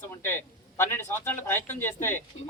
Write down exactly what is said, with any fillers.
ఉంటే పన్నెండు సంవత్సరాలు ప్రయత్నం చేస్తే